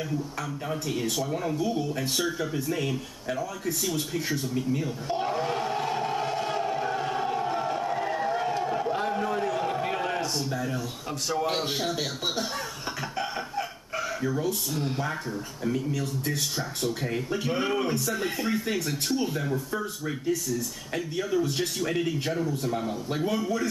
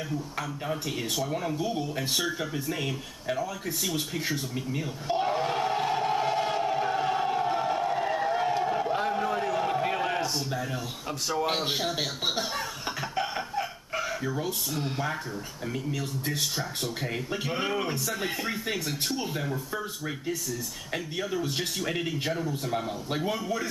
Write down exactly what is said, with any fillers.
who I'm Dante is. So I went on Google and searched up his name, and all I could see was pictures of McNeil. Oh! I have no idea what McNeil is. Bad L. I'm so out of it. Your roasts were whacker and McNeil's diss tracks, okay? Like, you literally said like three things, and two of them were first-rate disses, and the other was just you editing genitals in my mouth. Like, what? What is